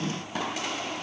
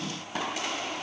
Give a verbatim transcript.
(no speech)